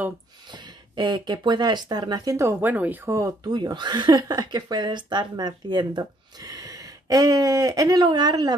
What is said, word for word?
eh, que pueda estar naciendo, o bueno, hijo tuyo, que pueda estar naciendo. Eh, en el hogar, la